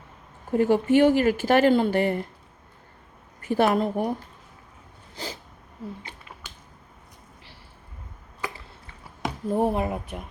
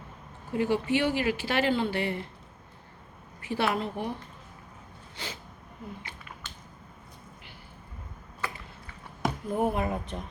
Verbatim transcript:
그리고 비 오기를 기다렸는데 비도 안 오고 음. 너무 말랐죠.